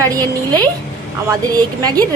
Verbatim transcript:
দাঁড়িয়ে নিলেই আমাদের এগ ম্যাগি